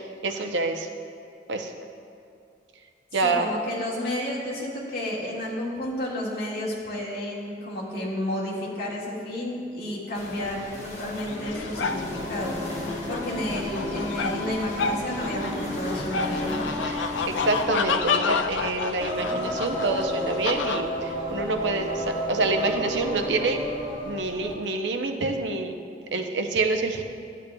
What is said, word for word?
eso ya es, pues, Sí, como ya que los medios, yo siento que en algún punto los medios pueden como que modificar ese fin y cambiar totalmente su significado, porque en, el- en el- la imaginación obviamente todo suena bien. exactamente, ¿no? En la imaginación todo suena bien y uno no puede, sa- o sea, la imaginación no tiene ni, li- ni límites, ni el, el cielo es el